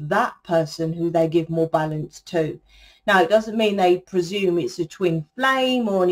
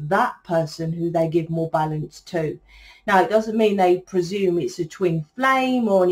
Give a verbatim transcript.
that person who they give more balance to. Now, it doesn't mean they presume it's a twin flame or